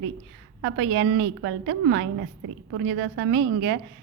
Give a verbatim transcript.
Three. அப்போ n equal to minus three. புரிஞ்சுதா சாமி? இங்கே